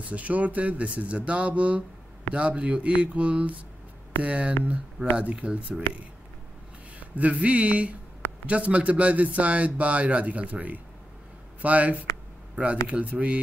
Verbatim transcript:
This is shorted, this is the double, W equals ten radical three. The V, just multiply this side by radical three. five radical three